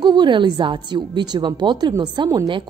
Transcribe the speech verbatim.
Za njegovu realizaciju bit će vam potrebno samo neko